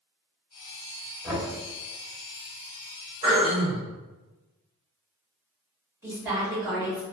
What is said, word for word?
The sadly guarded